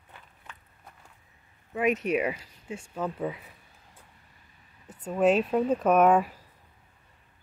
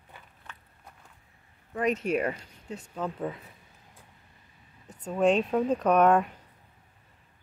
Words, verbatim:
right here, this bumper. It's away from the car.